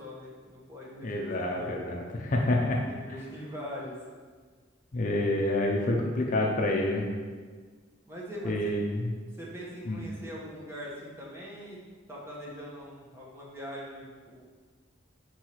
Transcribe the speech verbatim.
Não pode deixar Exato, exato. investir em vários. E aí foi complicado para ele. Mas e aí, mano, você, E, você pensa em conhecer algum lugar assim também? Tá planejando um- alguma viagem